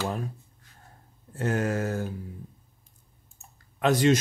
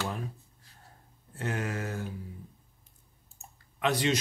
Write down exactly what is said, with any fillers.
one. Um, as usual,